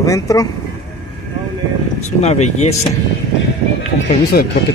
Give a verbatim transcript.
Dentro es una belleza, con permiso del propietario.